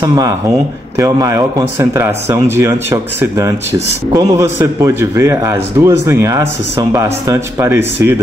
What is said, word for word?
marrom tem uma maior concentração de antioxidantes. Como você pode ver, as duas linhaças são bastante parecidas.